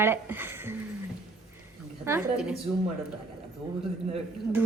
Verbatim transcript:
ನಾಳೆ ಝೂಮ್ ಮಾಡೋದು ಆಗಲ್ಲ.